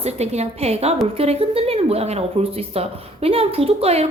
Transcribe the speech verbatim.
봤을 때 그냥 배가 물결에 흔들리는 모양이라고 볼 수 있어요. 왜냐하면 부둣가에